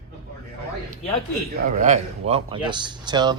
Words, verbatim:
Yucky. All right. Well, I Yuck. guess tell